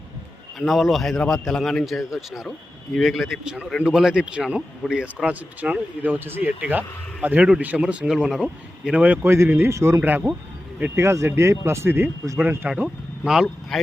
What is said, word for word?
అన్న వాళ్ళు హైదరాబాద్ తెలంగాణ నుంచి అయితే వచ్చినారు. ఈ వెహికల్ అయితే ఇప్పించాను, రెండు బళ్ళు అయితే ఇప్పించాను. ఇప్పుడు ఎస్క్రాచ్ ఇప్పించాను. ఇది వచ్చేసి ఎట్టిగా పదిహేడు డిసెంబర్ సింగిల్ ఓనరు, ఎనభై ఒక్క తిరిగింది, షోరూమ్ ట్రాకు, ఎట్టిగా జెడ్డీఐ ప్లస్, ఇది పుష్ బటన్ స్టార్ట్, నాలుగు